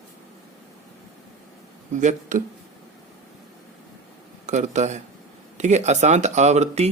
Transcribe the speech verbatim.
व्यक्त करता है। ठीक है, अशांत आवृत्ति